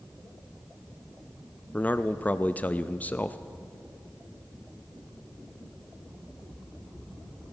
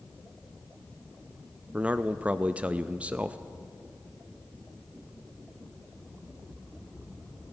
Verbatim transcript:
Bernardo will probably tell you himself.